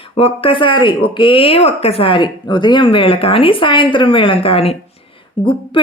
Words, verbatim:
ఒక్కసారి ఒకే ఒక్కసారి ఉదయం వేళ కానీ సాయంత్రం వేళ కానీ గుప్పె